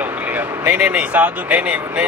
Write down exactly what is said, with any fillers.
नहीं नहीं नहीं साधु नहीं नहीं